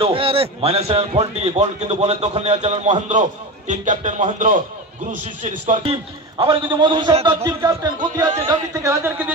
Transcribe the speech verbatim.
মাইনাসের ফোনটি বল কিন্তু বলের দখল নেওয়ার জন্য মহেন্দ্র টিম ক্যাপ্টেন মহেন্দ্র গুরু শিষ্যের স্কোর টিম আবার কিন্তু মধু সরকার টিম ক্যাপ্টেন গতি আছে গান্ধী থেকে রাজার কিন্তু